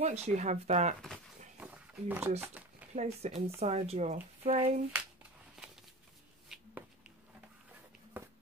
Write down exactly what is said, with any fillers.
Once you have that, you just place it inside your frame.